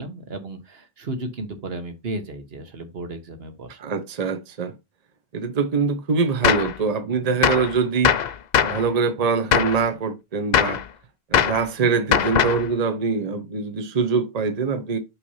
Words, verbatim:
এবং সুযোগ কিন্তু পরে আমি পেয়ে যাই যে আসলে বোর্ড এক্সামে বসার। আচ্ছা, আচ্ছা। এটা তো কিন্তু খুবই ভালো। তো আপনি দেখা গেল যদি ভালো করে পড়ালেখা না করতেন বা গা ছেড়ে দিতেন তখন কিন্তু আপনি আপনি যদি সুযোগ পাইতেন আপনি